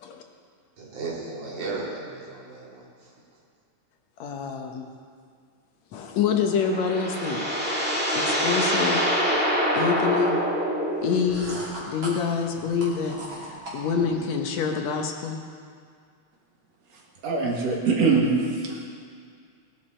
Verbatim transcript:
Like everything is on that one. Um, what does everybody else think? Exclusive, Anthony, Eve, do you guys believe that women can share the gospel? I'll answer it.